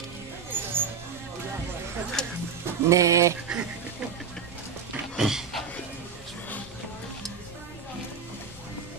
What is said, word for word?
네.